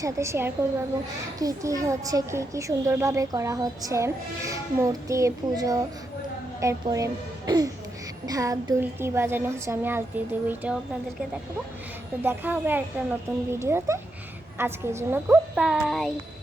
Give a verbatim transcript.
সাথে শেয়ার করব এবং কী কী হচ্ছে কী কী সুন্দরভাবে করা হচ্ছে মূর্তি পুজো, এরপরে ঢাক ঢোল কী বাজানো হচ্ছে, আমি আলতি দেবো, এটাও আপনাদেরকে দেখাবো। তো দেখা হবে একটা নতুন ভিডিওতে। আজকের জন্য গুড বাই।